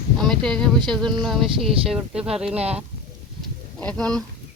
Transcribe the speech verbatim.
আমি টাকা পয়সার জন্য আমি চিকিৎসা করতে পারি না। এখন